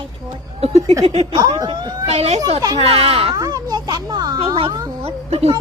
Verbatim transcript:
ชุดไปเลยสดค่ะให้เมียจันหมอให้ไว้ชุด